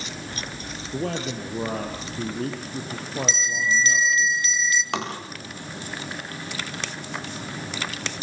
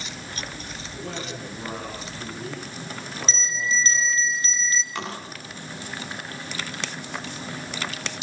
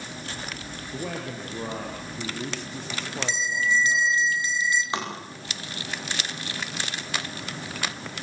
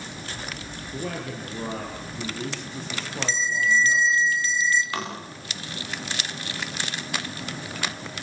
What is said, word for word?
The wagons were on T V. This is quite long enough.